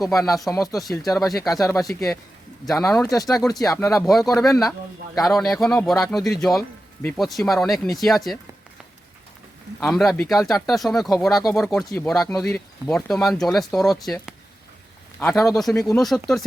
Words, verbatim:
বা না সমস্ত শিলচরবাসী কাছারবাসীকে জানানোর চেষ্টা করছি আপনারা ভয় করবেন না, কারণ এখনও বরাক নদীর জল বিপদসীমার অনেক নিচে আছে। আমরা বিকাল চারটার সময় খবরাখবর করছি বরাক নদীর বর্তমান জলের স্তর হচ্ছে আঠারো দশমিক উনসত্তর